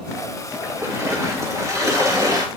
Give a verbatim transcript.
(no speech)